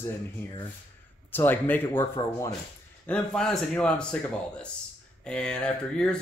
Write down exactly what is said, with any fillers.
in here to like make it work for what I wanted. And then finally I said, you know what, I'm sick of all this. And after years